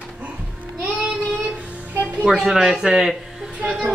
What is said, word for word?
Or should I say